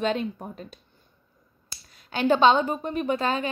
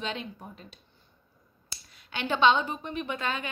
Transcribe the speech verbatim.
Very important. And the power book में भी बताया गया